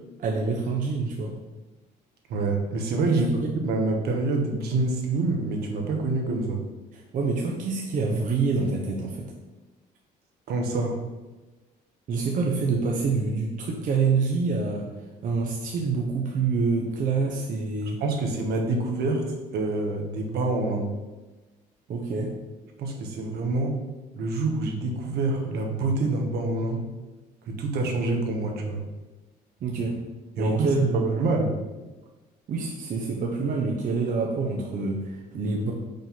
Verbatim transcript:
aller mettre un jean, tu vois. Ouais, mais c'est vrai que j'ai Et, connu ma, ma période jean slim, mais tu m'as pas connu comme ça. ouais, mais tu vois, qu'est-ce qui a vrillé dans ta tête, en fait? Quand ça? Je sais pas, le fait de passer du, du truc Kalenji à, à un style beaucoup plus euh, classe Je et... pense que c'est ma découverte euh, des bas en lin. Ok. Je pense que c'est vraiment le jour où j'ai découvert la beauté d'un bas en lin que tout a changé pour moi, tu vois. Ok. Et en Et vrai, c'est pas quel... plus mal. Oui, c'est c'est pas plus mal, mais quel est le rapport entre les, ba-